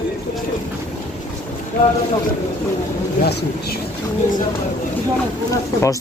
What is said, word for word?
Gracias.